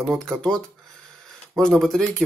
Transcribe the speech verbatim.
Нот-катод. Можно батарейки